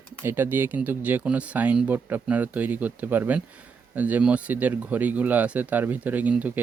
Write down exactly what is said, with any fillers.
এটা দিয়ে কিন্তু যে কোনো সাইনবোর্ড আপনারা তৈরি করতে পারবেন। যে মসজিদের ঘড়িগুলো আছে তার ভিতরে কিন্তু